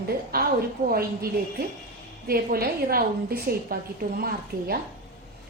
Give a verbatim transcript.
ആ ഒരു പോയിന്റിലേക്ക് ഇതേപോലെ ഈ റൗണ്ട് ഷേപ്പ് ആക്കിയിട്ട് ഒന്ന് മാർക്ക് ചെയ്യാം.